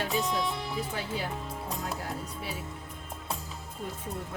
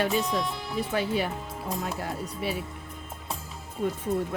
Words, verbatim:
This is this right here. Oh my God, it's very good food.